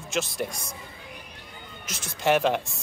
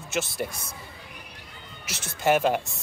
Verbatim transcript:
justice. Just as perverts.